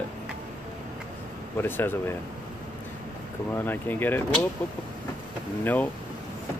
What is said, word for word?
what it says over here. Come on, I can't get it. Whoop, whoop, whoop. No.